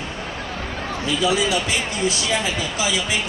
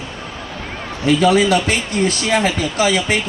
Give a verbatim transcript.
你有你落俾叫 share 係個有俾。